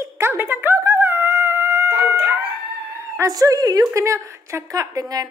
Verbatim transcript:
Kau dengan kawan-kawan. So you, you kena cakap dengan